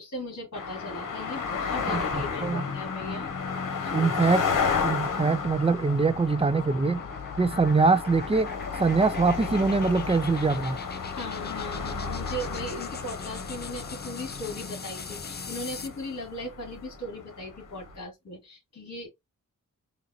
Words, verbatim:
उससे मुझे पता चला था ये बहुत डेडिकेटेड बंदा है भैया। इनफैक्ट इनफैक्ट मतलब इंडिया को जिताने के लिए ये संन्यास लेके संन्यास वापिस इन्होंने मतलब कैंसिल किया अपना। मुझे भाई इनके पॉडकास्ट में इन्होंने अपनी पूरी स्टोरी बताई थी, इन्होंने अपनी पूरी लव लाइफ वाली भी स्टोरी बताई थी पॉडकास्ट में कि ये